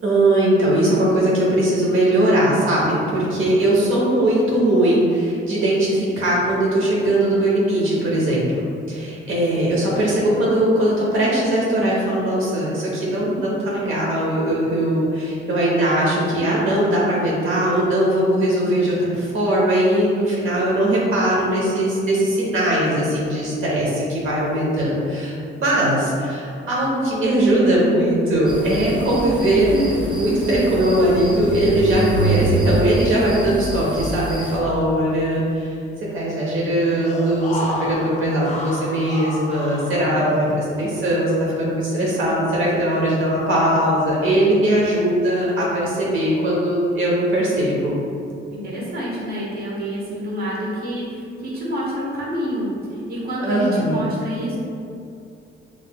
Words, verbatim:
Ah, então, isso é uma coisa que eu preciso melhorar, sabe, porque eu sou muito ruim de identificar quando eu tô chegando no meu limite, por exemplo. Eh, eu só percebo quando quando eu tô prestes a estourar, eu falo: "Nossa, isso aqui não não tá legal", eu eu eu eu ainda acho que: "Ah, não, dá pra aguentar", ou "Não, vamos resolver de outra forma", e no final eu não reparo nesses nesses sinais, assim, de estresse que vai aumentando. Mas, algo que me ajuda muito é conviver muito tempo com o meu marido, ele já me conhece, então ele já vai me dando os toques, sabe, ele fala: "Olha, você tá exagerando, você tá pegando muito pesado com você mesma, será? Presta atenção, você tá ficando muito estressada, será que não é hora de dar uma pausa?". Ele me ajuda a perceber quando eu não percebo. Aham.